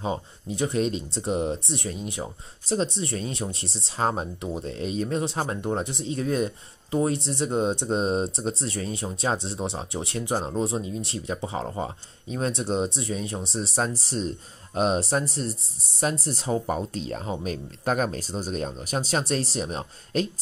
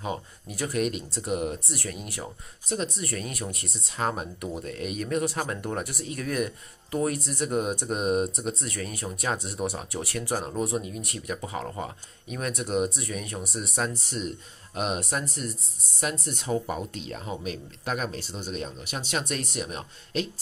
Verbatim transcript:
好、哦，你就可以领这个自选英雄。这个自选英雄其实差蛮多的，诶，也没有说差蛮多啦，就是一个月多一只这个这个这个自选英雄，价值是多少？九千钻了。如果说你运气比较不好的话，因为这个自选英雄是三次，呃，三次三次抽保底啊，然后每大概每次都这个样子。像像这一次有没有？诶，